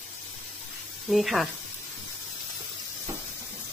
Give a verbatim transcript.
นี่ค่ะ